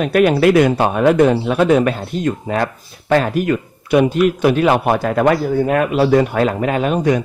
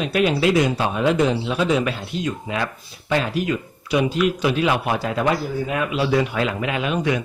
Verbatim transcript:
มันก็ยังได้เดินต่อแล้วเดินแล้วก็เดินไปหาที่หยุดนะครับไปหาที่หยุดจนที่จนที่เราพอใจแต่ว่าอย่าลืมนะครับเราเดินถอยหลังไม่ได้เราต้องเดิน